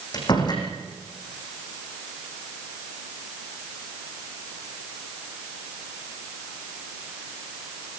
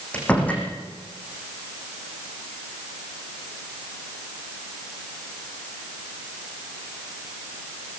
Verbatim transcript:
(no speech)